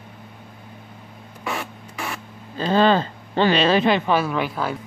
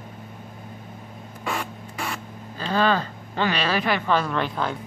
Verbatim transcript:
Ah, one minute, let me try to pause it the right time.